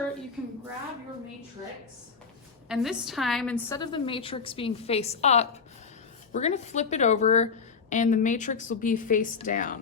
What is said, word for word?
You can grab your matrix, and this time, instead of the matrix being face up, we're going to flip it over and the matrix will be face down.